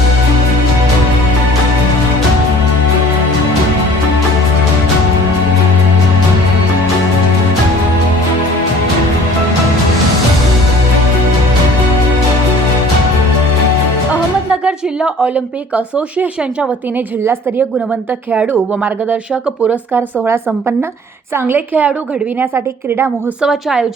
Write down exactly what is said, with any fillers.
जिल्हा ऑलिम्पिक असोसिएशनच्या वतीने जिल्हास्तरीय गुणवंत खेळाडू व मार्गदर्शक पुरस्कार सोहळा संपन्न. चांगले खेळाडू घडविण्यासाठी क्रीडा महोत्सवाचे आयोजन